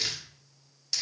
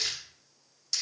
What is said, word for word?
(no speech)